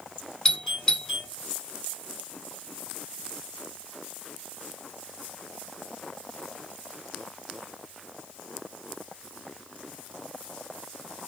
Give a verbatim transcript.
(no speech)